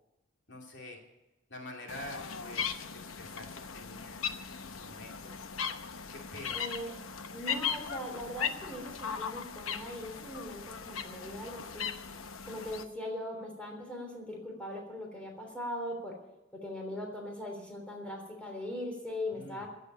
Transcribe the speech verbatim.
no sé, la manera de, de expresarse tenía con eso. ¿Qué pedo? No, o sea, la verdad es que me hizo sentir una pena y en ese momento como que me dio algo así. Como te decía yo, me estaba empezando a sentir culpable por lo que había pasado, por, porque mi amigo tomó esa decisión tan drástica de irse y me estaba